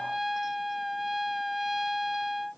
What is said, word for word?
(no speech)